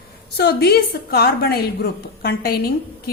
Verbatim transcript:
So these carbonyl group containing